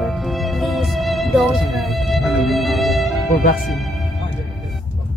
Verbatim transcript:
Please don't hurt. For vaccine.